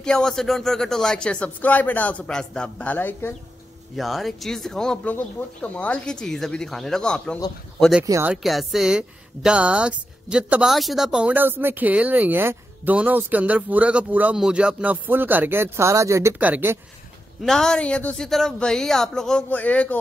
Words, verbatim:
क्या हुआ, so don't forget to like, share, subscribe and also press the bell icon। यार एक चीज दिखाऊं आप लोगों को, बहुत कमाल की चीज अभी दिखाने लगा आप लोगों को। और देखें यार कैसे डक्स जो तबाहशुदा पाउंड है उसमें खेल रही हैं दोनों, उसके अंदर पूरा का पूरा मुझे अपना फुल करके सारा जो डिप करके नहा रही है। दूसरी तरफ भाई आप लोगों को एक